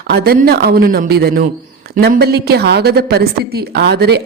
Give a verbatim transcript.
ಅದನ್ನ ಅವನು ನಂಬಿದನು. ನಂಬಲಿಕ್ಕೆ ಆಗದ ಪರಿಸ್ಥಿತಿ ಆದರೆ